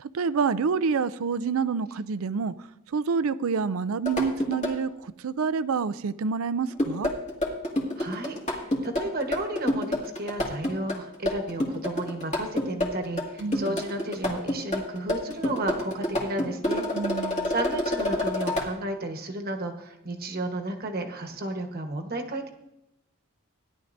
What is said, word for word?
例えば料理や掃除などの家事でも想像力や学びにつなげるコツがあれば教えてもらえますか？はい。例えば料理の盛り付けや材料選びを子供に任せてみたり、掃除の手順を一緒に工夫するのが効果的なんですね。うん。サンドイッチの中身を考えたりするなど、日常の中で発想力や問題解決